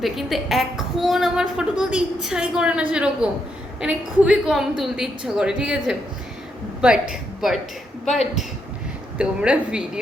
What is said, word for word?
কিন্তু এখন আমার ফটো তুলতে ইচ্ছাই করে না সেরকম, মানে খুবই কম তুলতে ইচ্ছা করে, ঠিক আছে। বাট বাট বাট তোমরা ভিডিও